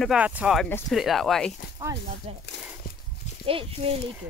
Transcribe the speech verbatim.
A bad time, let's put it that way. I love it. It's really good.